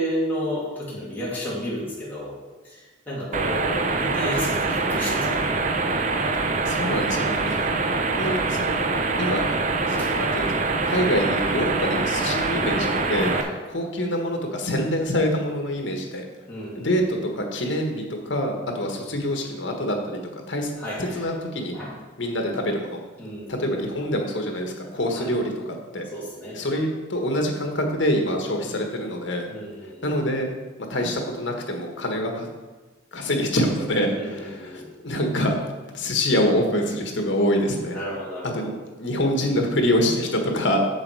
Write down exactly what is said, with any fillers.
の時のリアクションを見るんですけど、なんかこう ビーティーエス がびっくりしてた。そうなんですよね。今海外のヨーロッパでも寿司のイメージって高級なものとか洗練されたもののイメージで、うん、デートとか記念日とか、あとは卒業式の後だったりとか大切な時にみんなで食べるもの、うん、例えば日本でもそうじゃないですか、コース料理とかって、はい、そうですね、それと同じ感覚で今消費されてるので、うん、なので、まあ、大したことなくても金が稼げちゃうので、うん、なんか寿司屋をオープンする人が多いですね。なるほど。あと日本人のふりをした人とか